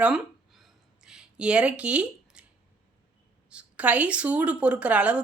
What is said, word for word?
அப்புறம் இறக்கி கை சூடு பொறுக்கிற அளவுக்கு